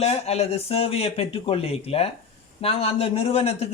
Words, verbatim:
அல்லது சேவையை பெற்றுக்கொள்ளிக்கல நாங்கள் அந்த நிறுவனத்துக்கு